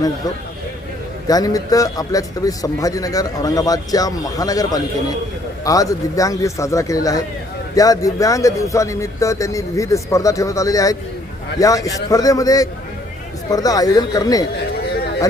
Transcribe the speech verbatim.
त्यानिमित्त आपल्या छत्रपती संभाजीनगर औरंगाबादच्या महानगरपालिकेने आज दिव्यांग दिवस साजरा केलेला आहे। त्या दिव्यांग दिवसानिमित्त त्यांनी विविध स्पर्धा ठेवण्यात आलेल्या आहेत। या स्पर्धेमध्ये स्पर्धा आयोजन करणे